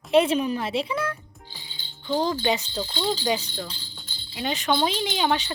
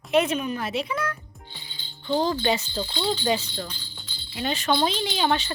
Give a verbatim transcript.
এই যে মাম্মা দেখে না, খুব ব্যস্ত খুব ব্যস্ত, এনার সময়ই নেই আমার সাথে